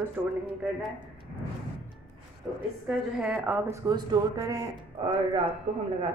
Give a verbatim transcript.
Store नहीं करना है। तो इसका जो है आप इसको स्टोर करें और रात को हम लगा